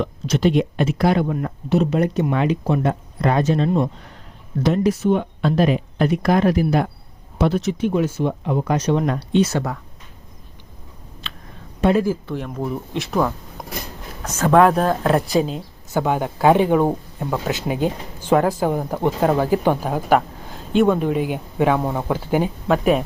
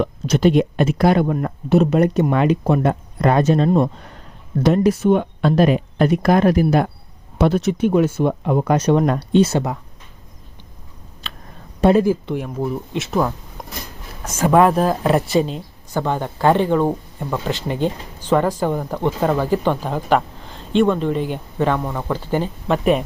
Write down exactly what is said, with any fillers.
ಜೊತೆಗೆ ಅಧಿಕಾರವನ್ನು ದುರ್ಬಳಕೆ ಮಾಡಿಕೊಂಡ ರಾಜನನ್ನು ದಂಡಿಸುವ ಅಂದರೆ ಅಧಿಕಾರದಿಂದ ಪದಚ್ಯುತಿಗೊಳಿಸುವ ಅವಕಾಶವನ್ನು ಈ ಸಭಾ ಪಡೆದಿತ್ತು ಎಂಬುದು. ಇಷ್ಟು ಸಭಾದ ರಚನೆ, ಸಭಾದ ಕಾರ್ಯಗಳು ಎಂಬ ಪ್ರಶ್ನೆಗೆ ಸ್ವಾರಸ್ಯವಾದಂಥ ಉತ್ತರವಾಗಿತ್ತು ಅಂತ ಹೇಳ್ತಾ ಈ ಒಂದು ವಿಡಿಯೋಗೆ ವಿರಾಮವನ್ನು ಕೊಡ್ತಿದ್ದೇನೆ. ಮತ್ತೆ